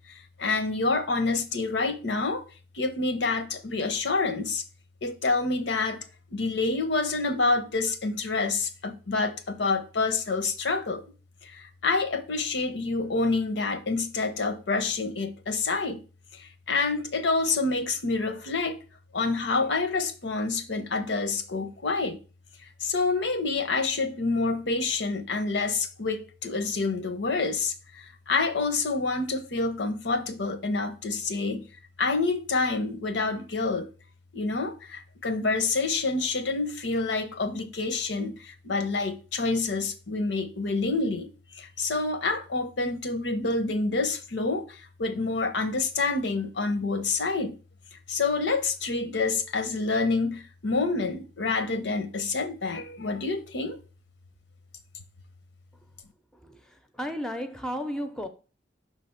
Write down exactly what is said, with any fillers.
And your honesty right now give me that reassurance. It tell me that delay wasn't about disinterest, uh, but about personal struggle. I appreciate you owning that instead of brushing it aside. And it also makes me reflect on how I respond when others go quiet. So maybe I should be more patient and less quick to assume the worst. I also want to feel comfortable enough to say, I need time without guilt. You know, conversation shouldn't feel like obligation, but like choices we make willingly. So I'm open to rebuilding this flow with more understanding on both sides. So let's treat this as a learning moment rather than a setback. What do you think? I like how you co-